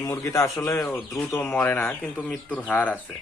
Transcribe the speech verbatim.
মুরগিটা আসলে দ্রুত মরে না, কিন্তু মৃত্যুর হার আছে।